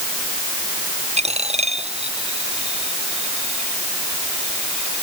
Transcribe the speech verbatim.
(no speech)